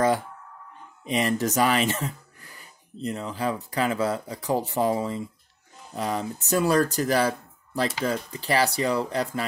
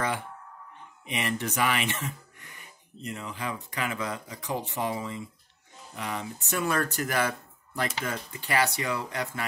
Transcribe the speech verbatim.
and design, you know, have kind of a, a cult following. Um, it's similar to that, like the, the Casio F nine.